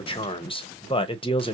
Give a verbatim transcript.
charms, but it deals in